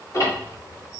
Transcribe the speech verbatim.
(no speech)